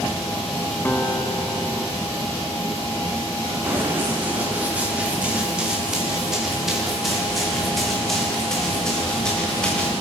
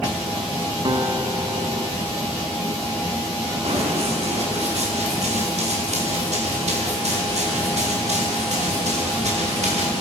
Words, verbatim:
(no speech)